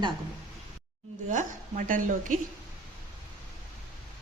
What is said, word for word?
ముందుగా మటన్లోకి